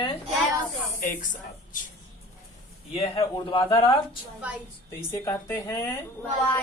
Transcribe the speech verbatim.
x अक्ष, ये है ऊर्ध्वाधर अक्ष, तो इसे कहते हैं